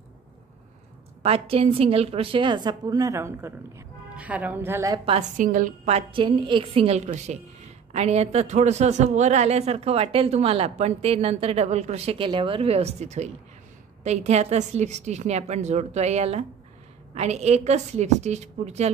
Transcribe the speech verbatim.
पाच chain single crochet असा पूर्ण राऊंड करून घ्या. हा राऊंड झाला आहे. पाच सिंगल पाच चेन एक सिंगल क्रोशे. आणि आता थोडंसं असं वर आल्यासारखं वाटेल तुम्हाला, पण ते नंतर डबल क्रोशे केल्यावर व्यवस्थित होईल. तर इथे आता स्लिप स्टिचने आपण जोडतो आहे याला. आणि एकच स्लिप स्टिच पुढच्या